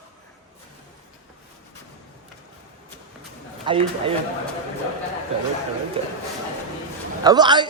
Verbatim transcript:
Ayun, ayun. Aba, ay!